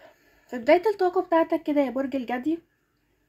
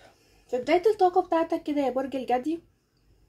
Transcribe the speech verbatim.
في بداية الطاقة بتاعتك كده يا برج الجدي